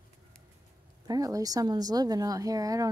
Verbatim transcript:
Apparently someone's living out here. I don't